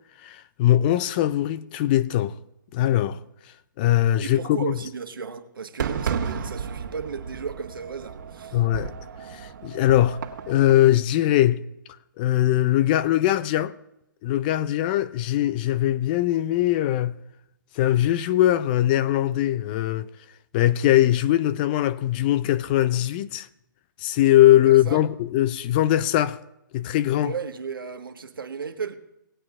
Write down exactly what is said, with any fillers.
Mon onze favori de tous les temps. Alors, heu, Et je vais pourquoi aussi, commencer bien sûr, hein, parce que ça, ça suffit pas de mettre des joueurs comme ça au hasard. ouais. Alors, heu, je dirais, heu, le gar le gardien. Le gardien, j'ai j'avais bien aimé, heu, c'est un vieux joueur, heu, néerlandais, heu, bah, qui a joué notamment à la coupe du monde quatre-vingt-dix-huit. C'est, heu, Van der le Sar. Van heu, su Van der Sar, qui est très grand. Ouais, il jouait à Manchester United.